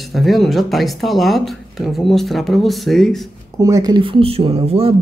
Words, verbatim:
Tá vendo? Já está instalado, então eu vou mostrar para vocês como é que ele funciona. Eu vou abrir